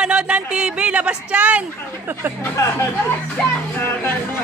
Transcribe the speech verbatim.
Nanood ng T V, labas dyan! Labas dyan!